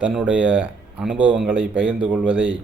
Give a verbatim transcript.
தன்னுடைய அனுபவங்களை பகிர்ந்து கொள்வதை